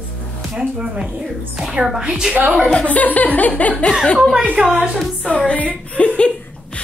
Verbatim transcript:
Hands around my ears. A hair behind your ears. Oh. Oh my gosh, I'm sorry.